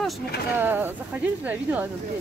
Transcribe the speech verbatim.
Когда заходили туда, видела этот дверь.